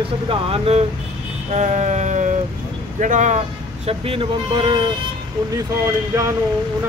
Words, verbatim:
संविधान जिहड़ा छब्बी नवंबर उन्नीस सौ उनंजा नूं